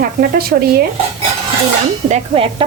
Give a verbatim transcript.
ঢাকনাটা সরিয়ে দিলাম। দেখো একটা